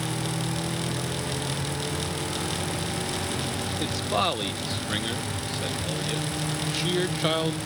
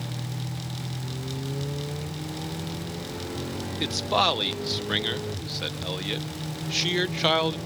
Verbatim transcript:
It's folly, Springer, said Elliot. Sheer child